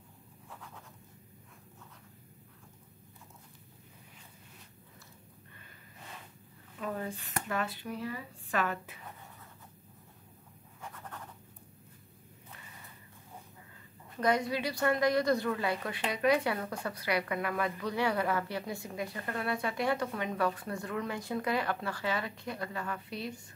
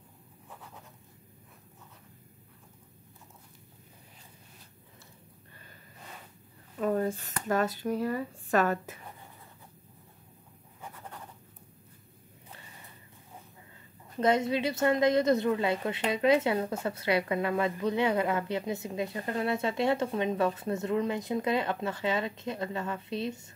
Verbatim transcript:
और लास्ट में है सात। गाइस वीडियो पसंद आई हो तो ज़रूर लाइक और शेयर करें, चैनल को सब्सक्राइब करना मत भूलें। अगर आप भी अपने सिग्नेचर करवाना चाहते हैं तो कमेंट बॉक्स में ज़रूर मेंशन करें। अपना ख्याल रखिए। अल्लाह हाफिज़।